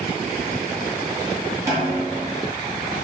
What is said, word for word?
(no speech)